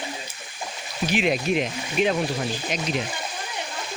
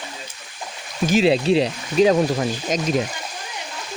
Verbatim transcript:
গিরা গিরা গিরা কোনখানি এক গিরা